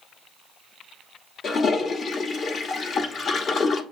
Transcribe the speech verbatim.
(no speech)